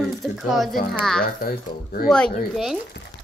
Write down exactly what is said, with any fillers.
the cards in half. What, you didn't?